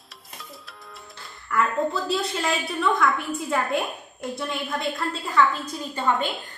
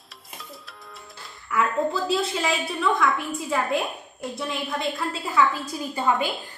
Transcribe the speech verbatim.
আর ওপর দিয়েও সেলাইয়ের জন্য হাফ ইঞ্চি যাবে, এর জন্য এইভাবে এখান থেকে হাফ ইঞ্চি নিতে হবে।